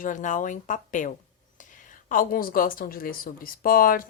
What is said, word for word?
jornal em papel. Alguns gostam de ler sobre esporte,